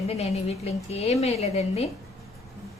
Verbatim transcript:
నేను వీటిలో ఇంకేమీ లేదండి.